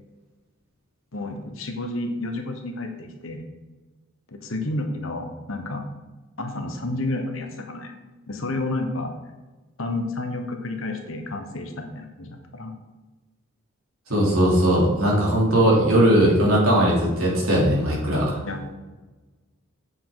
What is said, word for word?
もうよん、ごじ、よじごじに帰ってきて、で次の日のなんか朝のさんじぐらいまでやってたからね。でそれをなんかさん、よっか繰り返して完成したみたいな感じだったから。そうそうそう。なんか本当夜、夜中までずっとやってたよね、マイクラ。いや